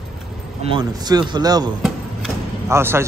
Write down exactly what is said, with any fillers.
I'm on the fifth level. Outside.